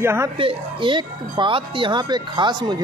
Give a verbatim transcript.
यहाँ पे एक बात यहाँ पे खास मुझे